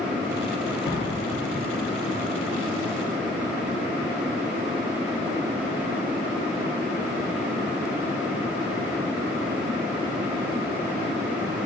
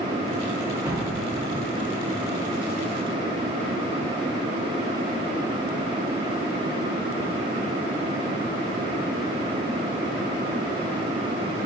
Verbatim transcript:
(no speech)